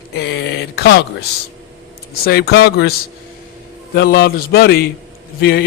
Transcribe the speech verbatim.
and Congress. The same Congress that allowed his buddy via